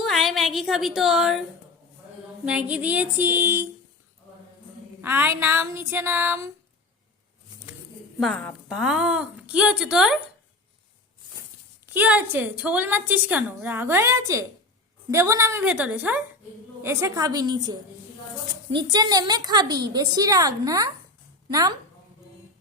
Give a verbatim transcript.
আয় ম্যাগি খাবি তোর ম্যাগি দিয়েছি আয় নাম নিচে নাম বাবা কি হচ্ছে তোর কি হচ্ছে ছবল মারছিস কেন রাগ হয়ে গেছে দেবো না আমি ভেতরে স্যার এসে খাবি নিচে নিচে নেমে খাবি বেশি রাগ না নাম